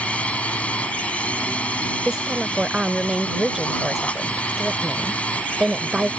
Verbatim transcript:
This semaphore arm remained rigid for a second, threatening. Then it vibrated.